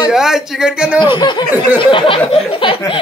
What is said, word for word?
Ya, chicken kan